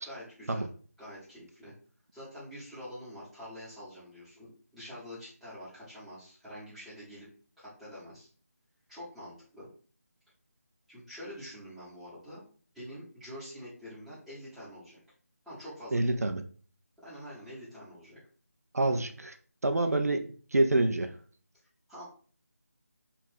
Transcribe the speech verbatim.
Gayet güzel. Tamam. Gayet keyifli. Zaten bir sürü alanım var. Tarlaya salacağım diyorsun. Dışarıda da çitler var. Kaçamaz. Herhangi bir şeyde gelip katledemez. Çok mantıklı. Şimdi şöyle düşündüm ben bu arada. Benim Jersey ineklerimden elli tane olacak. Tamam, çok fazla elli değil. tane. Aynen aynen elli tane olacak. Azıcık. Tamam, böyle yeterince. Tam